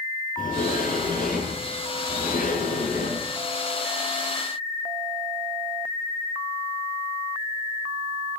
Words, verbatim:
(no speech)